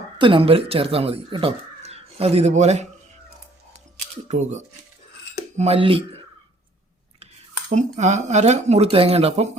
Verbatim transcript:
പത്ത് നമ്പർ ചേർത്താൽ മതി കേട്ടോ. അത് ഇതുപോലെ ഇട്ട് കൊടുക്കുക. മല്ലി അപ്പം അര മുറി തേങ്ങ ഉണ്ട്. അപ്പം